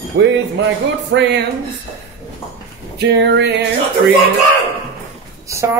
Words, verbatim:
with my good friends, Jerry and Chris.